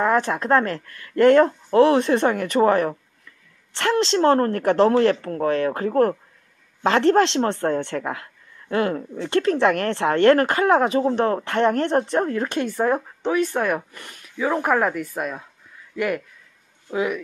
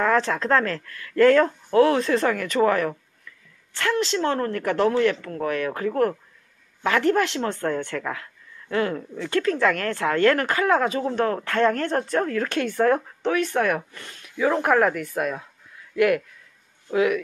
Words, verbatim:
아, 자, 그 다음에 얘요. 어우, 세상에 좋아요. 창 심어 놓으니까 너무 예쁜 거예요. 그리고 마디바 심었어요, 제가. 응, 캠핑장에. 자, 얘는 컬러가 조금 더 다양해졌죠? 이렇게 있어요. 또 있어요. 요런 컬러도 있어요. 예.